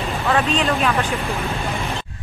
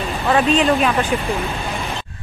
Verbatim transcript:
और अभी ये लोग यहाँ पर शिफ्ट हुए हैं।